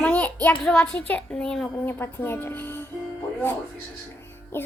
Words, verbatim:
No nie, jak zobaczycie, no nie, no nie patniecie. Πολύ όμορφη εσύ.